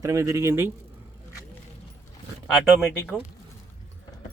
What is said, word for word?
మాత్రమే తిరిగింది. ఆటోమేటిక్